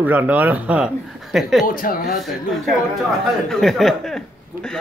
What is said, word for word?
不然的话，多唱啊，得录多唱，录唱。